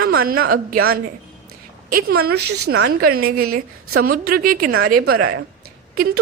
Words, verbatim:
मानना अज्ञान है। एक मनुष्य स्नान करने के लिए समुद्र के किनारे पर आया, किंतु